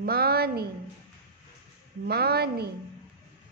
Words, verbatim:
money, money.